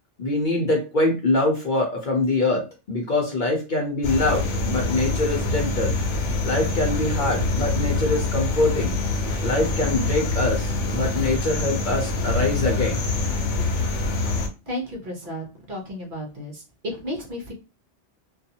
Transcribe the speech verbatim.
We need that quite love for from the earth, because life can be loud but nature is gentle. Life can be hard but nature is comforting. Life can break us but nature help us arise again. Thank you, Prasad, talking about this. It makes me feel